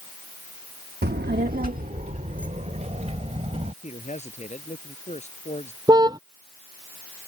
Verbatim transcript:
I don't know. Peter hesitated, looking first towards